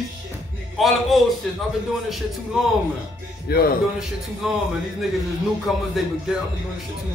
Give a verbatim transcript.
All the old shit. I've been doing this shit too long, man. Yeah. I've been doing this shit too long, man. These niggas is newcomers. They been getting. I've been doing this shit too long.